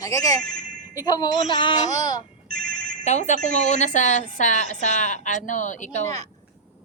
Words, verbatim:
Nagage. Ikaw mauna ah. Oo. Tapos ako mauna sa sa sa ano, ikaw. Muna.